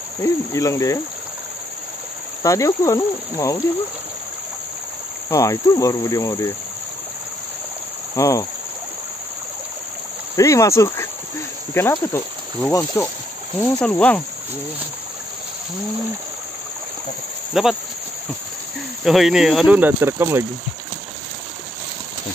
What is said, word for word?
Eh, hilang dia. Tadi aku anu mau dia. Ah, itu baru dia mau dia. Oh. Ih, masuk. Ikan apa tuh? Saluang, Cok. Oh, saluang. Iya, iya. Hmm. Dapat. Oh, ini aduh enggak terekam lagi.